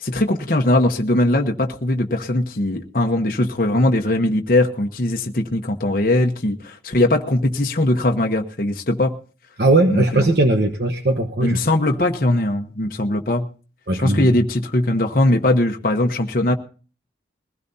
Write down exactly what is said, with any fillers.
C'est très compliqué en général dans ces domaines-là de pas trouver de personnes qui inventent des choses, de trouver vraiment des vrais militaires qui ont utilisé ces techniques en temps réel, qui... parce qu'il n'y a pas de compétition de Krav Maga, ça n'existe pas. Ah ouais, je Donc, pensais qu'il y en avait, tu vois, je sais pas pourquoi. il me je- semble pas qu'il y en ait un, il me semble pas. Ouais, Je je pense qu'il y a des me- petits trucs underground, mais pas de, par exemple, championnat.